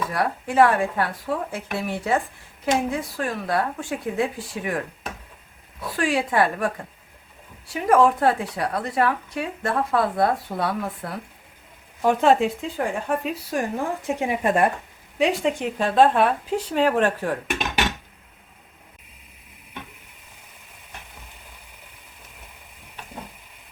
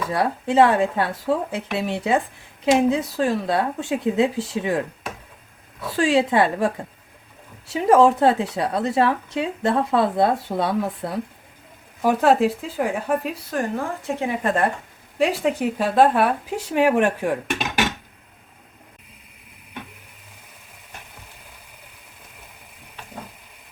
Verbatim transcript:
İlaveten su eklemeyeceğiz. Kendi suyunda bu şekilde pişiriyorum. Suyu yeterli bakın. Şimdi orta ateşe alacağım ki daha fazla sulanmasın. Orta ateşte şöyle hafif suyunu çekene kadar beş dakika daha pişmeye bırakıyorum.